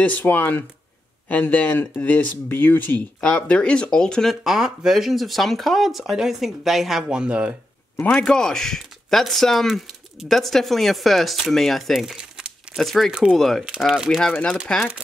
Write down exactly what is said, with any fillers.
this one, and then this beauty. Uh, there is alternate art versions of some cards. I don't think they have one though. My gosh, that's um, that's definitely a first for me, I think. That's very cool though. Uh, we have another pack